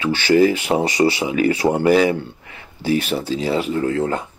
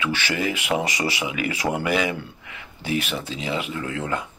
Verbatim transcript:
toucher sans se salir soi-même, dit saint Ignace de Loyola.